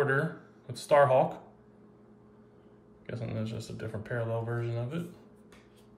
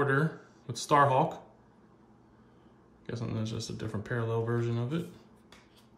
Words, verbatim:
with Starhawk. Guessing there's just a different parallel version of it.